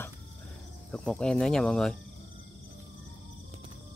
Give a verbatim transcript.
Được một em nữa nha mọi người.